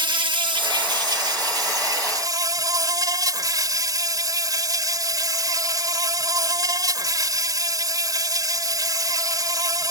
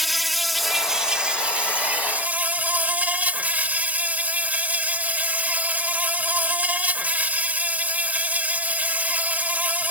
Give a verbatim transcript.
(no speech)